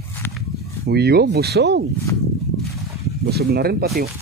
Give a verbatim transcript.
Uyo, busog. Busog na rin pati